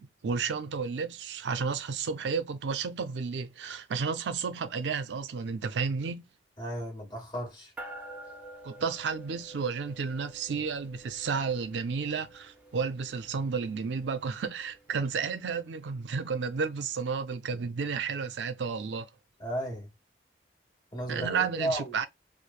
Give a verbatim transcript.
والشنطه واللبس عشان اصحى الصبح، ايه كنت بشطف بالليل عشان اصحى الصبح ابقى جاهز اصلا، انت فاهمني. ايوه ما تاخرش. كنت اصحى البس واجنتل نفسي، البس الساعه الجميله والبس الصندل الجميل بقى. كان ساعتها يا ابني كنت كنا بنلبس صنادل، كانت الدنيا حلوه ساعتها والله. ايوه. كنا صغيرين الواحد ما كانش بقى. يبقى